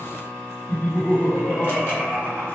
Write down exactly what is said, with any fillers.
(no speech)